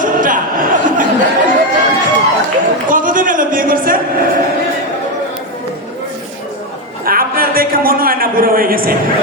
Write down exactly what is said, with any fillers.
কতদিন হলো বিয়ে করছে? আপনার দেখে মনে হয় না বুড়ো হয়ে গেছে।